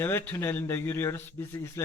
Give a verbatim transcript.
Deve tünelinde yürüyoruz. Bizi izle.